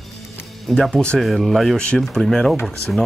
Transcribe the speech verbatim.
Ya puse el IO Shield primero porque si no